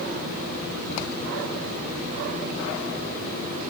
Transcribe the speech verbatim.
(no speech)